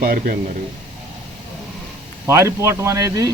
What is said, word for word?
పారిపోయి అన్నారు. పారిపోవటం అనేది